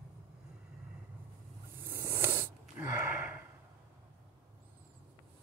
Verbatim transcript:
(no speech)